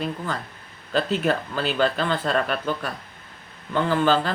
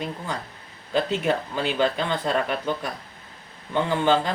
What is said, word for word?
lingkungan. Ketiga, melibatkan masyarakat lokal. Mengembangkan